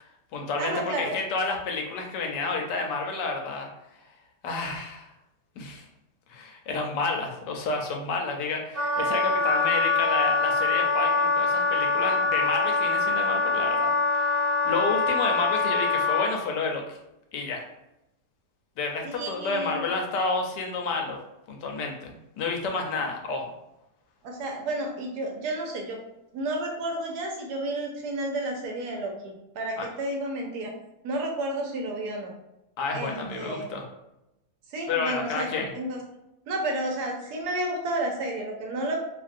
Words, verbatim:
Puntualmente Ah, porque es que claro. todas las películas que venían ahorita de Marvel, la verdad, ah, eran malas, o sea, son malas. Diga, esa de Capitán América, la, la serie de Falcon, todas esas películas de Marvel que vienen siendo de Marvel, la verdad. Lo último de Marvel que yo vi que fue bueno fue lo de Loki. Y ya. De resto, todo lo de Marvel ha Y, estado siendo malo, puntualmente. No he visto más nada. Oh. o sea, bueno, y yo, yo no sé, yo no recuerdo ya si yo vi el final de la serie de Loki. ¿Para qué te Ah, digo mentira? No recuerdo si lo vi o no. ah, es bueno, a mí me Este, gustó. sí, Pero bueno, bueno, o cada sea, quien. entonces, no, pero, o sea, sí me había gustado la serie, lo que no lo